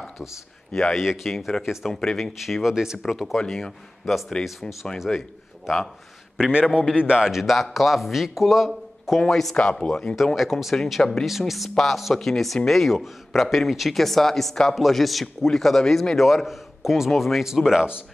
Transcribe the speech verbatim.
impactos. E aí é que entra a questão preventiva desse protocolinho das três funções aí, tá? Primeira mobilidade, da clavícula com a escápula. Então é como se a gente abrisse um espaço aqui nesse meio para permitir que essa escápula gesticule cada vez melhor com os movimentos do braço.